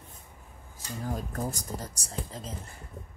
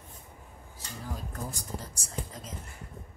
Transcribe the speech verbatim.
So now it goes to that side again.